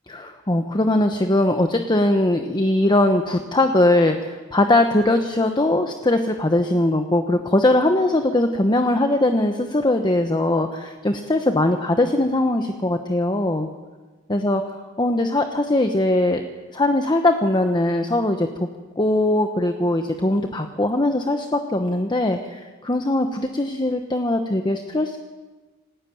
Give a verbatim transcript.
어 그러면은 지금 어쨌든 이런 부탁을 받아들여 주셔도 스트레스를 받으시는 거고 그리고 거절을 하면서도 계속 변명을 하게 되는 스스로에 대해서 좀 스트레스를 많이 받으시는 상황이실 것 같아요. 그래서 어 근데 사 사실 이제 사람이 살다 보면은 서로 이제 돕고 그리고 이제 도움도 받고 하면서 살 수밖에 없는데 그런 상황에 부딪히실 때마다 되게 스트레스